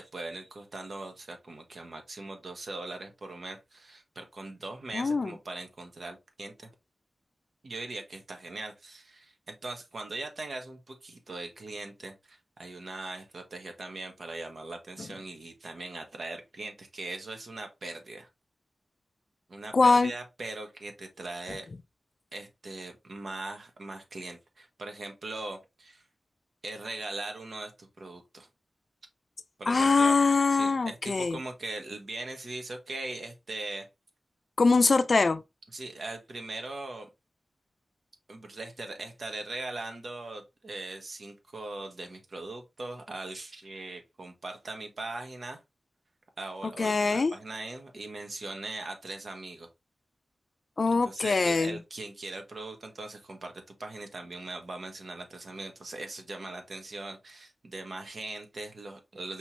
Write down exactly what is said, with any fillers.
pueden ir costando, o sea, como que a máximo doce dólares por mes, pero con dos meses Ah, como para encontrar clientes, yo diría que está genial. Entonces, cuando ya tengas un poquito de cliente, hay una estrategia también para llamar la atención y, y también atraer clientes, que eso es una pérdida. Una ¿cuál? pérdida, pero que te trae este más, más clientes. Por ejemplo, es regalar uno de tus productos. Por ejemplo, sí, Ah, es ok. tipo como que vienes y dices, ok, este, Como un sorteo. sí, al primero este, estaré regalando eh, cinco de mis productos al que comparta mi página a- o, Ok, o la página ahí y mencione a tres amigos. ok. Entonces, el, el- quien quiera el producto, entonces comparte tu página y también me va a mencionar a tres amigos. Entonces, eso llama la atención de más gente. Los, los